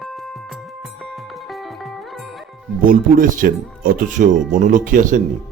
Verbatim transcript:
বোলপুর এসছেন অথচ বনলক্ষ্মী আসেননি।